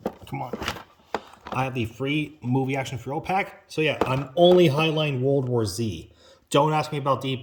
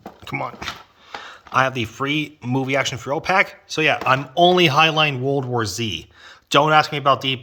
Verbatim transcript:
Come on. I have the free movie action throw pack. So yeah, I'm only highlighting World War Z. Don't ask me about Deep